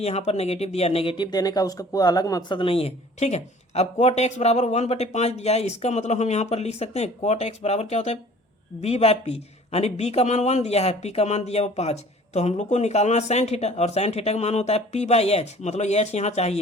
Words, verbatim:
यहाँ पर नेगेटिव दिया, नेगेटिव देने का उसका कोई अलग मकसद नहीं है, ठीक है। अब कॉट एक्स बराबर वन बटे पाँच दिया है, इसका मतलब हम यहाँ पर लिख सकते हैं कॉट एक्स बराबर क्या होता है बी बाय पी, यानी बी का मान वन दिया है, पी का मान दिया वो पाँच, तो हम लोग को निकालना है साइन थीटा, और साइन थीटा का मान होता है पी बाई एच, मतलब एच यहाँ चाहिए।